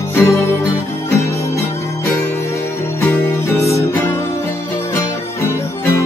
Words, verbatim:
(no speech)